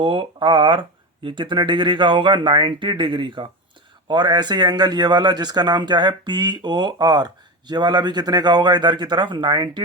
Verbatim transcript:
O R ये कितने degree का होगा, नाइन्टी डिग्री का। और ऐसे ही एंगल ये वाला जिसका नाम क्या है, पी ओ आर, ये वाला भी कितने का होगा, इधर की तरफ नाइन्टी